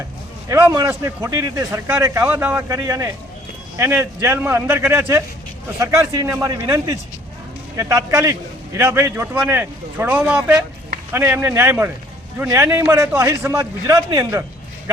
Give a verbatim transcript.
એવા માણસને ખોટી રીતે સરકારે કાવા દાવા કરી અને એને જેલમાં અંદર કર્યા છે। તો સરકારશ્રીને અમારી વિનંતી છે કે તાત્કાલિક હીરાભાઈ જોટવાને છોડવામાં આપે અને એમને ન્યાય મળે। જો ન્યાય નહીં મળે તો આહિર સમાજ ગુજરાતની અંદર